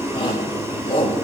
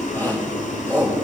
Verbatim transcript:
(no speech)